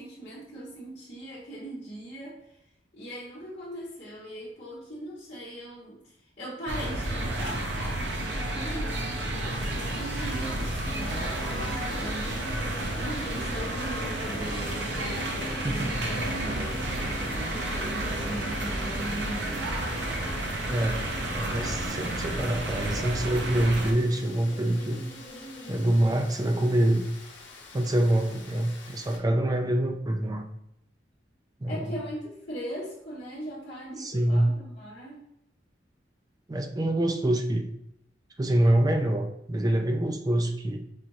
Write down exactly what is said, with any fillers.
sentimento que eu senti aquele dia, e aí nunca aconteceu, e aí, pô, que não sei, eu, eu parei de Sempre você vai na praia, sempre você ouvir um peixe, alguma coisa que é do mar, que você vai comer quando você volta, né? Na sua casa não é a mesma coisa, né? É que é muito fresco, né? Já tá ali do lado Sim, do mar. mas um gostoso que, tipo assim, não é o melhor, mas ele é bem gostoso que